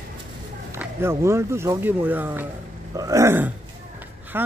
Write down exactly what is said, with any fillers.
야, 오늘 또 저기 뭐야.